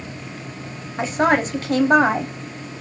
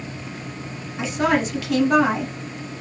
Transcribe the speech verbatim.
I saw it as we came by.